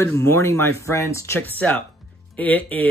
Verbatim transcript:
Good morning, my friends. Check this out. It is